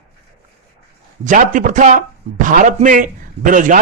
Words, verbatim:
जाति प्रथा भारत में बेरोजगार